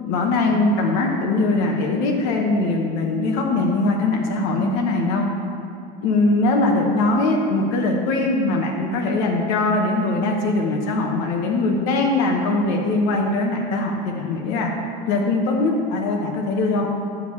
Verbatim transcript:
Mở mang tầm mắt cũng như là hiểu biết thêm nhiều về những cái góc nhìn liên quan đến mạng xã hội như thế này đâu. Ừm, nếu mà được nói một cái lời khuyên mà bạn có thể dành cho những người đang sử dụng mạng xã hội hoặc là những người đang làm công việc liên quan đến mạng xã hội thì bạn nghĩ là lời khuyên tốt nhất ở đây bạn có thể đưa ra hông?